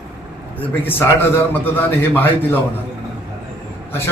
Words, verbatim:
त्यापैकी साठ हजार मतदान हे महायुतीला होणार.